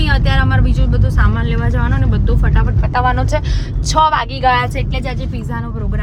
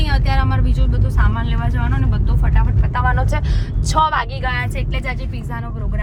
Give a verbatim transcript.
અત્યારે અમારે બીજો બધો સામાન લેવા જવાનો ને બધો ફટાફટ પતાવવાનો છે. છ વાગી ગયા છે એટલે જ આજે પિઝાનો પ્રોગ્રામ